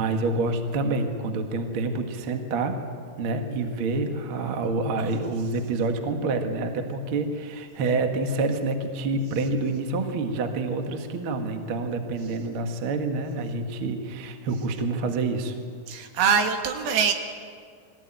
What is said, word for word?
Mas eu gosto também, quando eu tenho tempo, de sentar, né, e ver a, a, os episódios completos, né? Até porque é, tem séries, né, que te prende do início ao fim, já tem outras que não, né? Então, dependendo da série, né, a gente, eu costumo fazer isso. Ah, eu também.